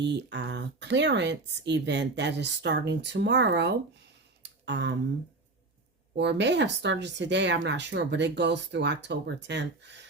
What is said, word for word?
the uh, clearance event that is starting tomorrow, um, or may have started today, I'm not sure, but it goes through October tenth.